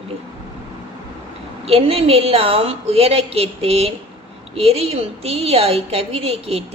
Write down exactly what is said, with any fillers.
எண்ணமெல்லாம் உயர கேட்டேன், எரியும் தீயாய் கவிதை கேட்டேன்.